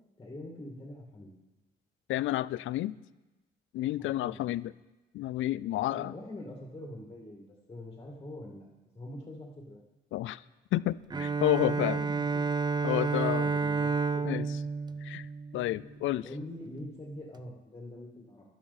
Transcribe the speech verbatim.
تامر عبد الحميد. مين تامر عبد الحميد ده؟ ما مين مع واحد من اساطيرهم باين، بس مش عارف هو ولا لا. هو مش واحد صفر طبعا. هو هو فعلا هو تمام. ماشي طيب قول لي. مين سجل اه ده اللي ممكن تعرفه.